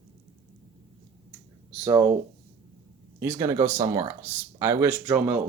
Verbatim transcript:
So he's going to go somewhere else. I wish Joe Milton